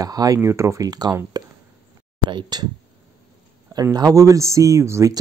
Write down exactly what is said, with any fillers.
a high neutrophil count, right? And now we will see which